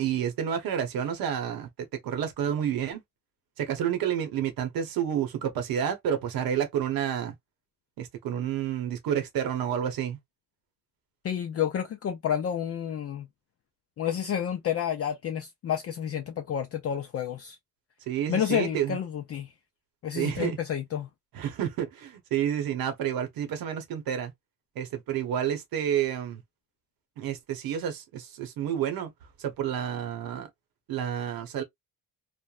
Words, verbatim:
Y es de nueva generación, o sea, te, te corre las cosas muy bien. Si acaso la única limi- limitante es su, su capacidad, pero pues se arregla con una, este, con un disco duro externo o algo así. Sí, yo creo que comprando un, un S S D de un tera ya tienes más que suficiente para cobrarte todos los juegos. Sí, sí, Menos sí. el te- Call of Duty. Ese sí Sí. está bien pesadito. Sí, sí, sí, nada, pero igual sí pesa menos que un tera. Este, pero igual este, mm, este sí, o sea, es, es, es muy bueno. O sea, por la, la, o sea,